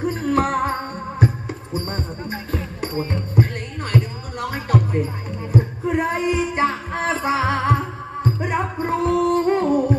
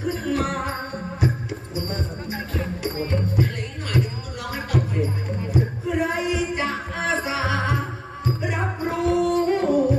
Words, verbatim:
ขึ้นมาคุณมากครับคุณเหลือหน่อยนึงก็ร้องให้จบเลยใครจะอาสารับรู้